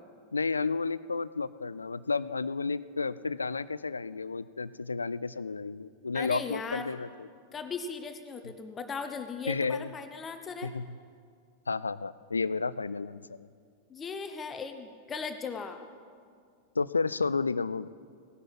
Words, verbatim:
नहीं, अनुवलिक को मत लॉक करना, मतलब अनुवलिक फिर गाना कैसे गाएंगे, वो इतने अच्छे अच्छे गाने कैसे बजाएंगे, उन्हें अरे लॉक मत यार, करने देते। कभी सीरियस नहीं होते तुम, बताओ जल्दी, ये तुम्हारा फाइनल आंसर है? हाँ हाँ हाँ, ये मेरा फाइनल आंसर है। ये है एक गलत जवाब। तो फिर सोनू निगम होगा।